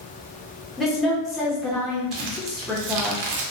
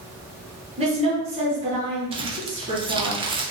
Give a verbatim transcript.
This note says that I'm disregard